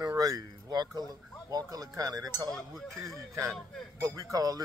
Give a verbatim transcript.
Raised, Wakulla, Wakulla County. They call it Woodkill County, but we call it